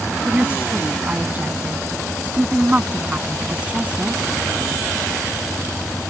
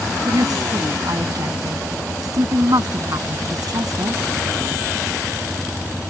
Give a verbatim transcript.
"It must be," I objected. "Something must have happened to distress her."